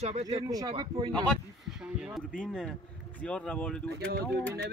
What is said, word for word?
مشابه تکون آقا دوربین زیاد روال دوربین